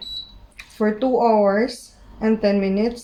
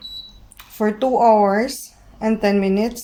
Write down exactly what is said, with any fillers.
for two hours and ten minutes.